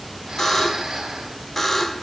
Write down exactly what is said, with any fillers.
(no speech)